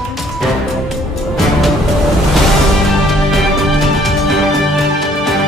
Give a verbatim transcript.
(no speech)